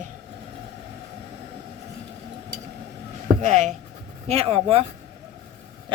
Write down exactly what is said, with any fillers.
ไงแงะออกบ่